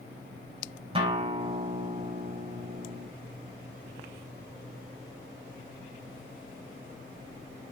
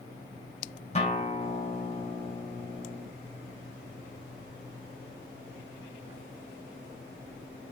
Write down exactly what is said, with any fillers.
(no speech)